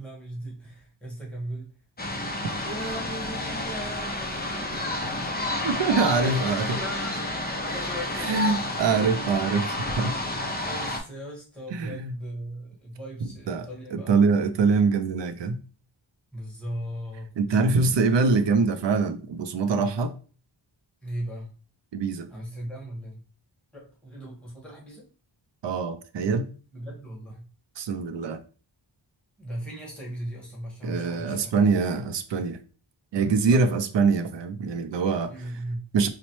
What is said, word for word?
لا مش دي لسه كمل. عارف عارف عارف عارف بس يا اسطى بجد فايبس لا ايطاليا بقى. ايطاليا ايطاليا مجنناك ها؟ بالظبط. انت عارف يا اسطى ايه بقى اللي جامده فعلا بصمات راحه؟ ايه بقى؟ ibiza. امستردام ولا ايه؟ لا، ايه ده وصلت راح بيزا؟ اه تخيل. بجد والله. اقسم بالله. ده فين يا اسطى بيزا دي اصلا بقى؟ عشان مش آه، مش فاهم. اسبانيا اسبانيا. هي جزيره في اسبانيا فاهم يعني اللي هو امم مش